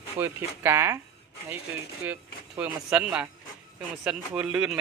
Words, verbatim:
phơi thịt cá đấy cứ phơi mà sân mà phơi mà sân phơi lươn